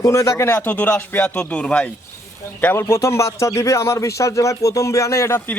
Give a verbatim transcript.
কোনো দেখেন এত দূর আসবে এত দূর ভাই কেবল প্রথম বাচ্চা দিবে আমার বিশ্বাস যে ভাই প্রথম বিয়ানে এটা